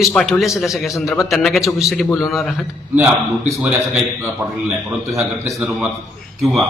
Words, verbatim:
Notice पाठवली असेल या सगळ्या संदर्भात, त्यांना काय चौकशीसाठी बोलवणार आहात? नाही, नोटीस वगैरे असं काही पाठवलं नाही, परंतु ह्या घटनेसंदर्भात किंवा